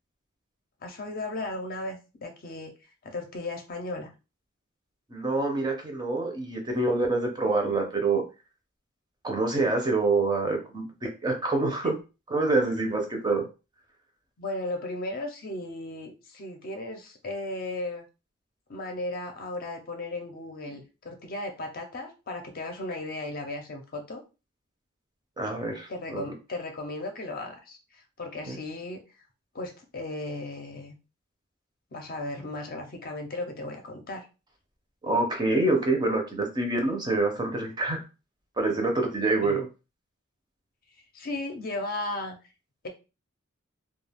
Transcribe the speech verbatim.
¿Has oído hablar alguna vez de aquí la tortilla española? No, mira que no, y he tenido ganas de probarla, pero ¿cómo se hace? O a ver, ¿cómo, de- a cómo, cómo se hace, sí, más que todo? Bueno, lo primero, si, si tienes eh, manera ahora de poner en Google tortilla de patatas para que te hagas una idea y la veas en foto, A ver, te, recom- ok, te recomiendo que lo hagas, porque así pues eh, vas a ver más gráficamente lo que te voy a contar. ok, ok, bueno, aquí la estoy viendo, se ve bastante rica, parece una tortilla de huevo. Sí, lleva